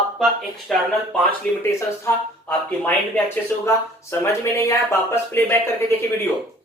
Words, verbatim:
आपका एक्सटर्नल पांच लिमिटेशंस था, आपके माइंड में अच्छे से होगा। समझ में नहीं आया वापस प्लेबैक करके देखिए वीडियो।